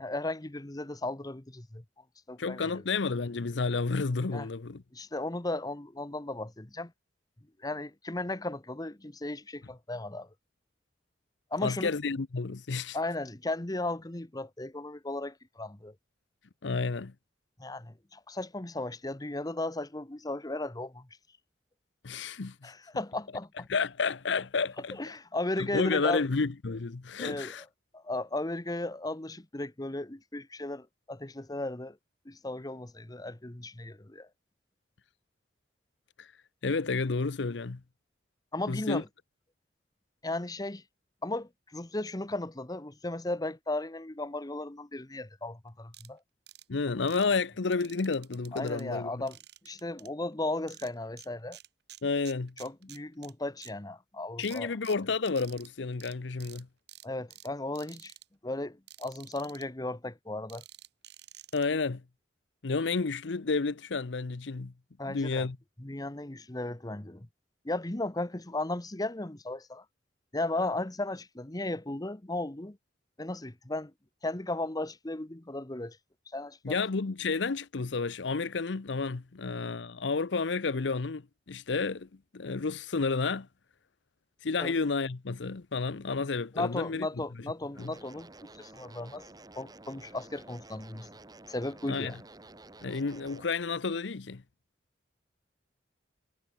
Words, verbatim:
Yani herhangi birinize de saldırabiliriz de. Onun için de Çok Ukrayna'ya geldim. kanıtlayamadı bence biz hala varız Yani durumunda burada. işte onu da on- ondan da bahsedeceğim. Yani kime ne kanıtladı? Kimseye hiçbir şey kanıtlayamadı abi. Ama Asker şunu ziyanı oluruz. aynen kendi halkını yıprattı. Ekonomik olarak yıprandı. Aynen. Yani çok saçma bir savaştı ya. Dünyada daha saçma bir savaş herhalde olmamıştır. Amerika'ya O direkt kadar a- büyük konuşuyoruz. e, A- Amerika'ya anlaşıp direkt böyle üç beş bir şeyler ateşleselerdi hiç savaş olmasaydı herkesin işine gelirdi yani. Evet aga doğru söylüyorsun. Ama Rusya'nın bilmiyorum yani şey ama Rusya şunu kanıtladı. Rusya mesela belki tarihin en büyük ambargolarından birini yedi Avrupa tarafından. Hı, ama ayakta durabildiğini kanıtladı bu kadar Aynen ya ambargo. adam işte o da doğalgaz kaynağı vesaire. Aynen. Çok büyük muhtaç yani Çin Avrupa. gibi bir ortağı da var ama Rusya'nın kanka şimdi. Evet kanka o da hiç böyle azımsanamayacak bir ortak bu arada. Aynen. Diyorum en güçlü devleti şu an bence Çin. Bence de. Dünyada. Dünyanın en güçlü devleti bence de. Ya bilmiyorum kanka çok anlamsız gelmiyor mu bu savaş sana? Ya bana hadi sen açıkla. Niye yapıldı? Ne oldu? Ve nasıl bitti? Ben kendi kafamda açıklayabildiğim kadar böyle açıklıyorum. Sen açıklar Ya mısın? bu şeyden çıktı bu savaş. Amerika'nın aman e, Avrupa Amerika bloğunun işte e, Rus sınırına silah Evet. yığınağı yapması falan ana sebeplerinden NATO, biriydi bu NATO, savaşın. NATO, NATO'nun Rusya sınırlarına kon- konuş, asker konuşlandırması. Sebep buydu yani. Aynen. E, in- Ukrayna NATO'da değil ki.